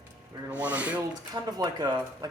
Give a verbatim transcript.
You're going to want to build kind of like a like